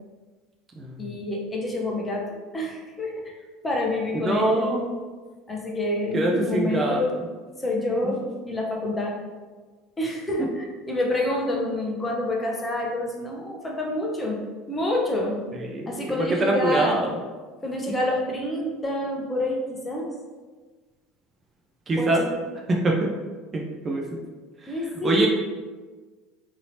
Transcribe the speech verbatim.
Y ella llevó a mi gato para vivir con ella. No. Así que en Quedaste este sin momento gato. soy yo y la facultad. Y me preguntan cuándo voy a casar, y yo así, no, falta mucho, mucho. Sí, Así cuando ¿por yo qué tan llegar, apurado? cuando yo llegar a los treinta, por ahí quizás. Puede Quizás. ser. ¿Cómo dices? Y Oye, sí.